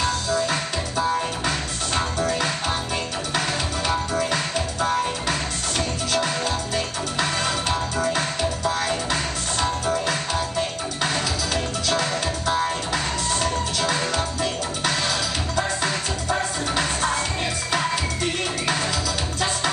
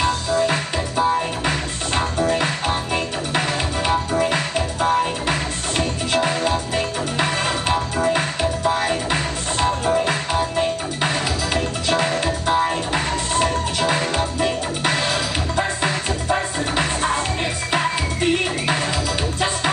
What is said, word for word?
(no speech)